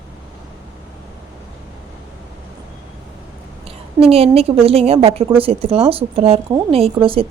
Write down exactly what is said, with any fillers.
நீங்கள் எண்ணெய்க்கு பதில் இங்கே பட்டர் கூட சேர்த்துக்கலாம், சூப்பராக இருக்கும். நெய் கூட சேர்த்து